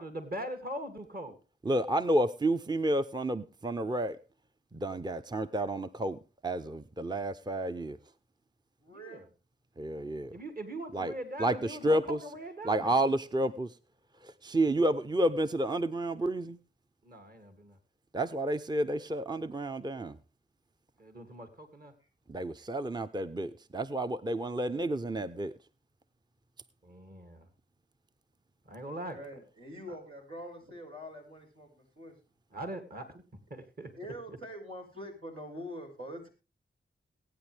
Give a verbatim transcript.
The baddest hoes do coke. Look, I know a few females from the from the rack done got turned out on the coke as of the last five years. Real? Hell yeah. If you if you went to like Red Diamond, like the strippers, like all the strippers. Shit, you ever you ever been to the underground, Breezy? No, I ain't never been there. That's why they said they shut underground down. They doing too much coke in there? They was selling out that bitch. That's why what they wouldn't let niggas in that bitch. I ain't gonna lie. Right. And you over there growing and with all that money smoking the switch. I didn't. I... It don't take one flick for no wood, folks.